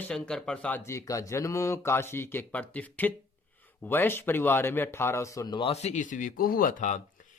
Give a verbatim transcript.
शंकर प्रसाद जी का जन्म काशी के प्रतिष्ठित वैश्य परिवार में अठारह सौ नवासी ईस्वी को हुआ था।